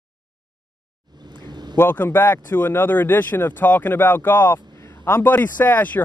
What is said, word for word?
Welcome back to another edition of Talking About Golf. I'm Buddy Sash, your